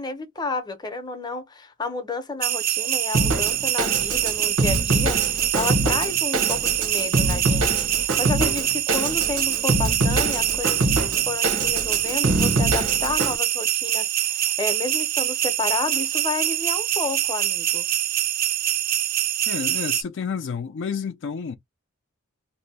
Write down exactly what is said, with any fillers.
inevitável, querendo ou não, a mudança na rotina e a mudança na vida, no dia a dia, ela traz um pouco de medo na gente. Mas eu acredito que quando o tempo for passando e as coisas forem se resolvendo, você adaptar novas rotinas, eh, mesmo estando separado, isso vai aliviar um pouco, amigo. É, é, você tem razão. Mas então.